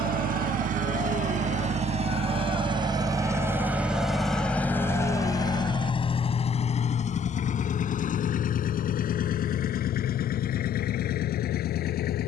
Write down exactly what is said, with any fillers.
(no speech)